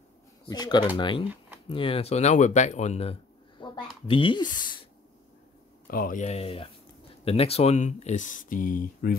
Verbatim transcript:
which got a nine. Yeah, so now we're back on uh, we're back. these. Oh, yeah, yeah, yeah. The next one is the